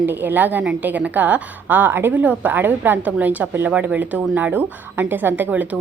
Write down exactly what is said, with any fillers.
ఎలాగనంటే గనక ఆ అడవిలో అడవి ప్రాంతంలోంచి ఆ పిల్లవాడు వెళుతూ ఉన్నాడు. అంటే సంతకి వెళుతూ